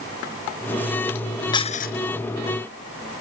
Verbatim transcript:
(no speech)